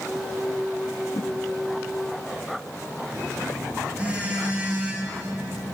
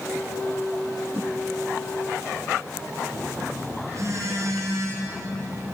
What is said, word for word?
(no speech)